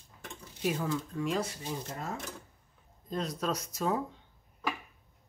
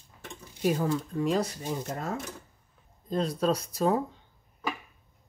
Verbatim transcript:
فيهم مية وسبعين غرام، جوج دروس الثوم،